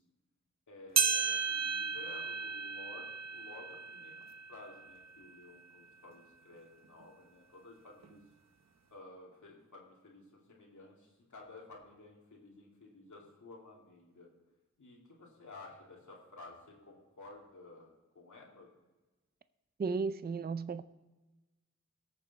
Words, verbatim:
É, o livro é logo, logo a primeira frase, né, que o Leon Tolstói escreve na obra, né? Todas as famílias, uh, famílias felizes são semelhantes e cada família é infeliz e infeliz à sua maneira. E o que você acha dessa frase? Você concorda com ela? Sim, sim, nós concordamos.